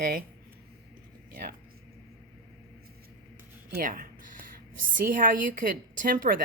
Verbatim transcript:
Okay. Yeah. Yeah. See how you could temper that.